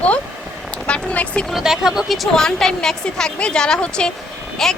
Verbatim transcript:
button ম্যাক্সিগুলো দেখাবো, কিছু one time maxi থাকবে যারা হচ্ছে এক